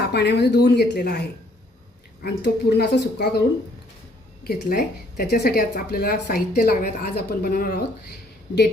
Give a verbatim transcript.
पाण्यामध्ये धुवून घेतलेला आहे आणि तो पूर्ण असा सुका करून घेतला आहे. त्याच्यासाठी आज आपल्याला साहित्य लागणार. आज आपण बनवणार आहोत डेट